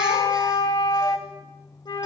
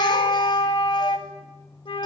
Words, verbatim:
(no speech)